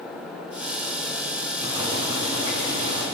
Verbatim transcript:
(no speech)